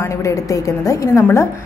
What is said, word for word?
ആണ് ഇവിടെ എടുത്തേക്കുന്നത്. ഇനി നമ്മൾ